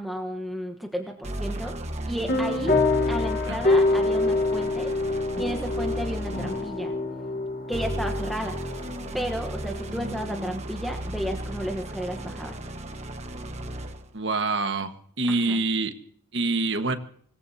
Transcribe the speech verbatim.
como a un setenta por ciento, y ahí a la entrada había una fuente, y en esa fuente había una trampilla que ya estaba cerrada, pero, o sea, si tú entrabas a la trampilla, veías cómo las escaleras bajaban. Wow. Y, y bueno,